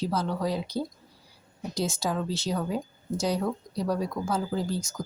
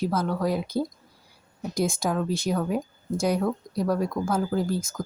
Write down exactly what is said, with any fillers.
ভালো হয় আর কি, টেস্ট আরও বেশি হবে। যাই হোক, এভাবে খুব ভালো করে মিক্স